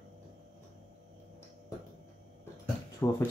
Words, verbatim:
Sua